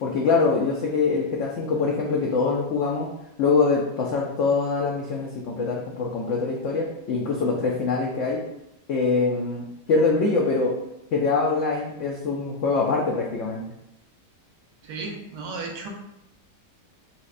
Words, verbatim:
Porque claro, yo sé que el G T A cinco, por ejemplo, que todos lo jugamos, luego de pasar todas las misiones y completar por completo la historia, e incluso los tres finales que hay, eh, pierde el brillo, pero G T A Online es un juego aparte prácticamente. Sí, no, de hecho.